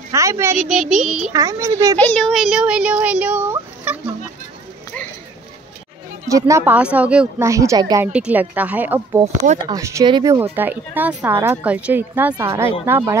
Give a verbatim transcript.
Hi, Mary baby. Hi, Mary baby. Hello, hello, hello, hello. जितना पास आओगे उतना ही gigantic लगता है और बहुत आश्चर्य भी होता है। इतना सारा कल्चर, इतना सारा, इतना बड़ा